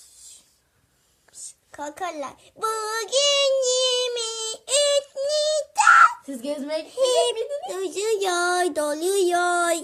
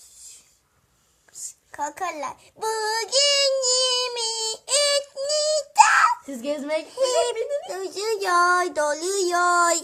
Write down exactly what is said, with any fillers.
Kalkarlar. Bugün yirmi üç Nisan. Siz gezmek mi? Doluyor, doluyor.